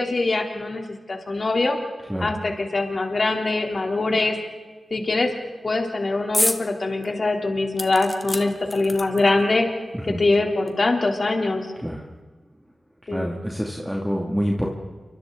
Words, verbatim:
decidía que no necesitas un novio claro. hasta que seas más grande, madures. Si quieres, puedes tener un novio, pero también que sea de tu misma edad. No necesitas a alguien más grande que te lleve por tantos años. Claro, claro. Sí. Eso es algo muy importante.